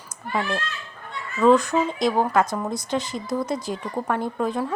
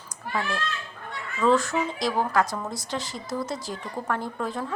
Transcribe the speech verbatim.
মানে রসুন এবং কাঁচামরিচটা সিদ্ধ হতে যেটুকু পানির প্রয়োজন হয়